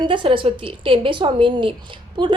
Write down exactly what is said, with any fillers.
सरस्वती टेंबे स्वामींनी पूर्ण